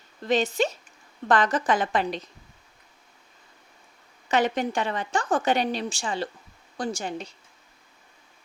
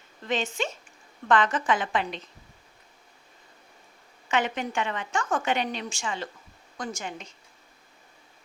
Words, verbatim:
వేసి బాగా కలపండి. కలిపిన తర్వాత ఒక రెండు నిమిషాలు ఉంచండి.